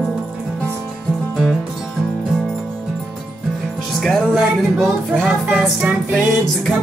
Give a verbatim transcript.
She's got a lightning bolt for how fast time fades.